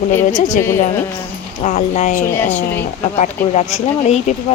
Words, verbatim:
গুলো রয়েছে যেগুলো আমি আলনায় পাট করে রাখছিলাম। আর এই পেঁপে